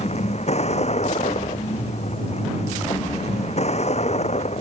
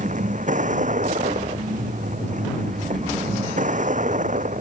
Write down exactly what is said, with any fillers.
(no speech)